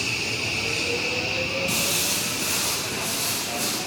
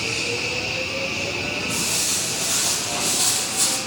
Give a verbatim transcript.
(no speech)